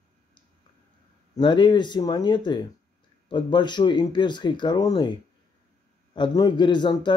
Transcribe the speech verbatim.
На реверсе монеты под большой имперской короной одной горизонтали